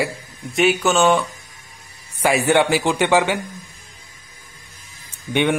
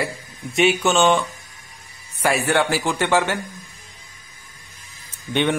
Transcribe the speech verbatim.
যে কোনো সাইজের আপনি করতে পারবেন। বিভিন্ন